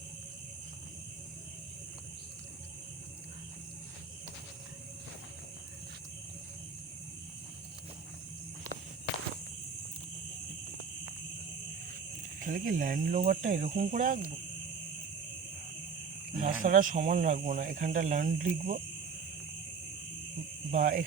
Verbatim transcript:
তাহলে কি ল্যান্ড লোভারটা এরকম করে আঁকবো, রাস্তাটা সমান রাখবো না, এখানটা ল্যান্ড লিখবো বা